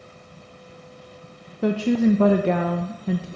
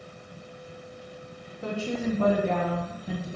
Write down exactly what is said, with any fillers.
So choosing button down and